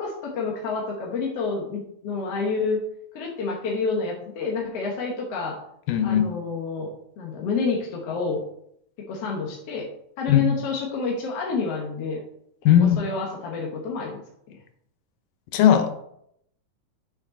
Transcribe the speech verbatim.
コスとかの皮とかブリトーのああいうくるって巻けるようなやつで、なんか野菜とか、あうんのーなんだ、胸肉とかを結構サンドして、軽うん。めの朝食も一応あるにはあるんで、うん。う結構そん。れを朝食べることもありますね。じゃあ、